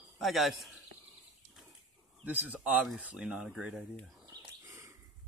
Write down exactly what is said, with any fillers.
Hi guys. This is obviously not a great idea.